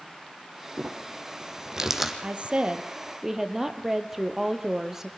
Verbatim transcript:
I said, we had not read through all yours of